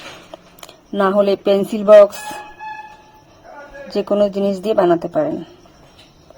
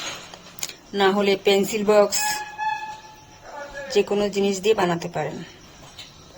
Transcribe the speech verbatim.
না হলে pencil box যে কোনো জিনিস দিয়ে বানাতে পারেন।